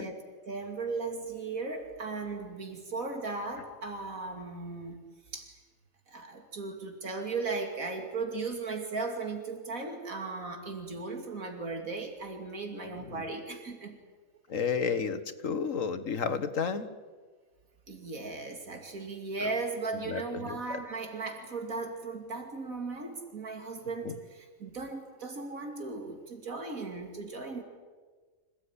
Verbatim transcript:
September last year, and before that, um, to, to tell you, like, I produced myself and it took time. Uh, in June for my birthday, I made my own party. Hey, that's cool. Do you have a good time? Yes, actually, Oh, yes. But I'm you glad know to hear that. what? My my for that for that moment, my husband don't doesn't want to to join to join.